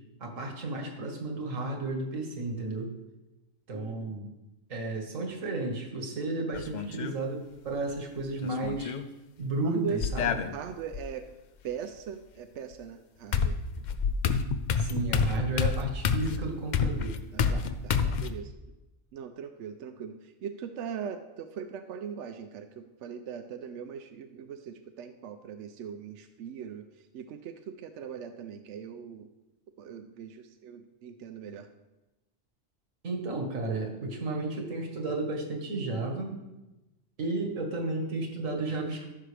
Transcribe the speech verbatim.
a parte mais próxima do hardware do P C, entendeu? Então, é, são diferentes. Você é bastante utilizado para essas coisas Just mais brutas, sabe? Hardware é peça, é peça, né? Hardware. Sim, a hardware é a parte física do computador. Ah, tá, tá, beleza. Não, tranquilo, tranquilo. E tu tá, tu foi pra qual linguagem, cara? Que eu falei da, até da meu, mas e, e você, tipo, tá em qual? Pra ver se eu me inspiro? E com o que que tu quer trabalhar também? Que aí eu, eu vejo, eu entendo melhor. Então, cara, ultimamente eu tenho estudado bastante Java e eu também tenho estudado JavaScript.